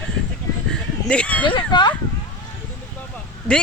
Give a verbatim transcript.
Di. Dili ka? Di